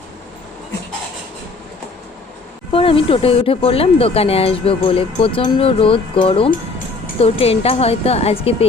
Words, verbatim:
পর আমি টোটোয় উঠে পড়লাম দোকানে আসবো বলে। প্রচণ্ড রোদ গরম, তো ট্রেনটা হয়তো আজকে